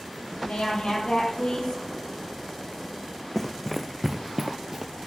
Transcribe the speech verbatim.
May I have that, please?